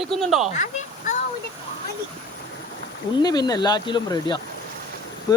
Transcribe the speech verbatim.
ുന്നുണ്ടോ ഉണ്ണി പിന്നെ എല്ലാറ്റിലും റെഡിയാ.